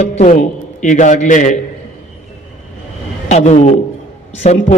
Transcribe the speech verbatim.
ಇವತ್ತು ಈಗಾಗಲೇ ಅದು ಸಂಪೂರ್ಣ